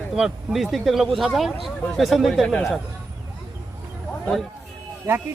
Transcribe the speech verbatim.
তোমার নিচ দিক দেখলে বোঝা যায়, পেছন দিক দেখলে বোঝা যায়। একই